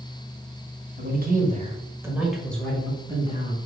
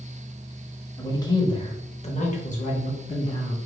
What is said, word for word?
And when he came there, the night was riding up and down